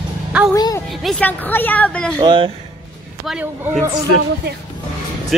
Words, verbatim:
Ah ouais, mais c'est incroyable. Ouais. Bon allez, on, on, on va refaire.